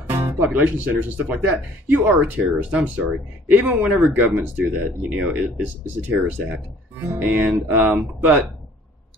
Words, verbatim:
population centers and stuff like that, you are a terrorist. I'm sorry. Even whenever governments do that, you know, it, it's, it's a terrorist act. And um, but